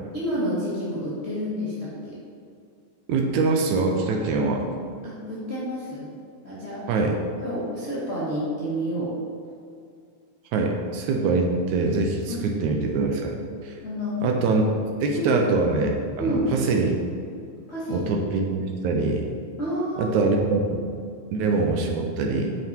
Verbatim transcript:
今の時期も売ってるんでしたっけ？売ってますよ、秋田県は。あ、売ってます。あ、じゃあ、はい。今日スーパーに行ってみよはい。スーパー行ってぜひう。うん。作ってみてください。あの、あと、あのできた後はね、あの、うん。パセリパセリ。をトッピングしたり、ああ、あとはレモン、レモンを絞ったり、